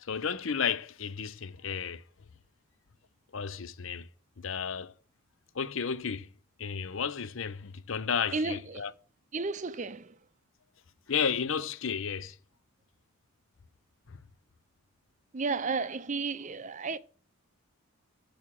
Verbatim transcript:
So don't you like a this thing? Uh, what's his name? The okay, okay. Uh, what's his name? The Thunder Inu Ashi. Uh, Inosuke. yeah, Inosuke. Yes. Yeah, uh, he I